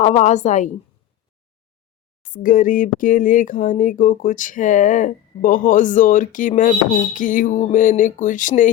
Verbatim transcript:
आवाज आई। इस गरीब के लिए खाने को कुछ है? बहुत जोर की मैं भूखी हूँ, मैंने कुछ नहीं